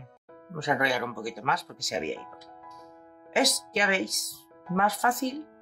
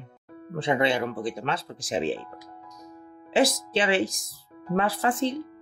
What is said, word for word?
Vamos a enrollar un poquito más porque se había ido. Es, ya veis, más fácil